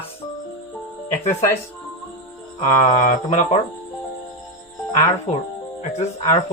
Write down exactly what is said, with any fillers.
exercise uh, তোমালোকৰ R four exercise R four